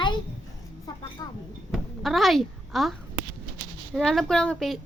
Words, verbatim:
Ay, sapakan. Aray! Ah? Hinahanap ko lang